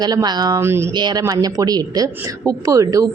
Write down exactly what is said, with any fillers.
ഏറെ മഞ്ഞപ്പൊടി ഇട്ട് ഉപ്പ് ഇട്ട്